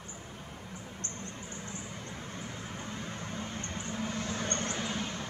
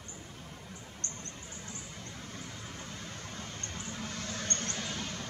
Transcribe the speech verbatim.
(no speech)